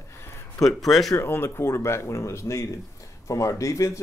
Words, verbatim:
put pressure on the quarterback when it was needed. From our defensive